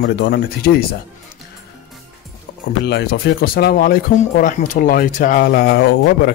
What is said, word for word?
mari doona natiijadiisa وبالله توفيق والسلام عليكم ورحمة الله تعالى وبركاته.